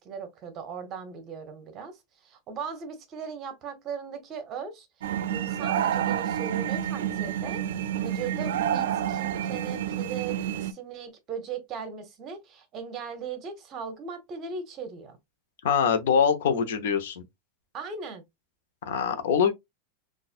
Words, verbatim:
bitkiler okuyordu. Oradan biliyorum biraz. O bazı bitkilerin yapraklarındaki öz insan vücuduna sürüldüğü takdirde vücuda bit, kelepiri, sinek, böcek gelmesini engelleyecek salgı maddeleri içeriyor. Ha, doğal kovucu diyorsun. Aynen. Ha, olur.